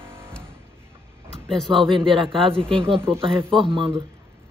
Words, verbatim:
Pessoal, vender a casa e quem comprou tá reformando.